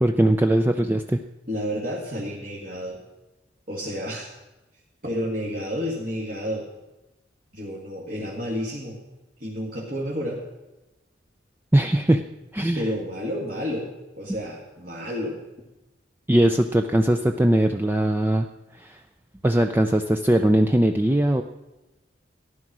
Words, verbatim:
porque nunca la desarrollaste. La verdad salí negado. O sea, pero negado es negado. Yo no, era malísimo y nunca pude mejorar. Pero malo, malo. O sea, malo. ¿Y eso tú alcanzaste a tener la, o sea, alcanzaste a estudiar una ingeniería o